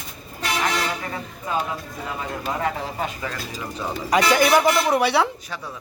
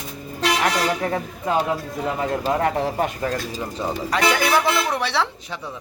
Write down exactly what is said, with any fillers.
আট হাজার টাকা চাওয়া দাম দিয়েছিলাম আগের বার, আট হাজার পাঁচশো টাকা দিয়েছিলাম চাওয়া দাম। আচ্ছা এবার কত পড়ো ভাইজান? সাত হাজার